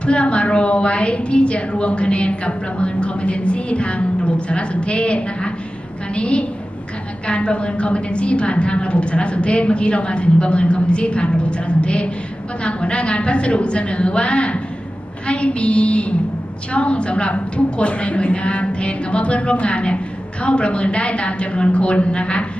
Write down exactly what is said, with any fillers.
เพื่อมารอไว้ที่จะรวมคะแนนกับประเมิน competency ทางระบบสารสนเทศนะคะคราวนี้การประเมิน competency ผ่านทางระบบสารสนเทศเมื่อกี้เรามาถึงประเมิน competency ผ่านระบบสารสนเทศก็ทางหัวหน้างานพัสดุเสนอว่าให้มีช่องสำหรับทุกคนในหน่วยงานแทนคำว่าเพื่อนร่วมงานเนี่ยเข้าประเมินได้ตามจำนวนคนนะคะ